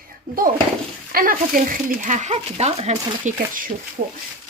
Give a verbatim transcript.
دونك انا غادي نخليها هكذا. ها نتوما كي كتشوفوا